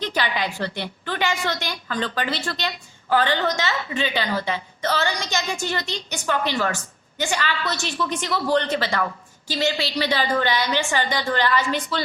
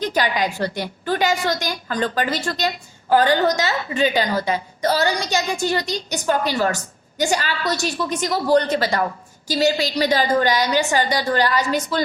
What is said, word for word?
कि क्या टाइप्स होते हैं। टू टाइप्स होते हैं, हम लोग पढ़ भी चुके हैं, ऑरल होता है, रिटन होता है। तो ऑरल में क्या क्या चीज होती है, स्पोकन वर्ड्स। जैसे आप कोई चीज को किसी को बोल के बताओ कि मेरे पेट में दर्द हो रहा है, मेरा सर दर्द हो रहा है, आज मैं स्कूल